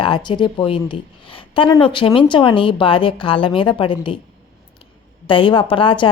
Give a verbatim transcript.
ఆశ్చర్యపోయింది. తనను క్షమించమని భార్య కాళ్ళ మీద పడింది. దైవ అపరాచారి